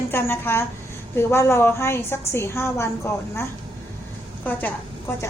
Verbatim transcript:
กันนะคะหรือว่ารอให้สักสี่ห้าวันก่อนนะก็จะก็จะ